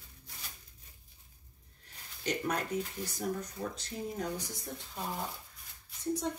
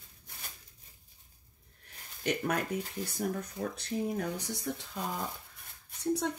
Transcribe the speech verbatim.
It might be piece number fourteen. No, this is the top. Seems like